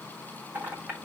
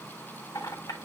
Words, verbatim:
(no speech)